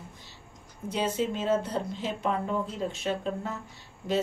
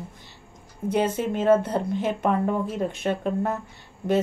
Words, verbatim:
जैसे मेरा धर्म है पांडवों की रक्षा करना,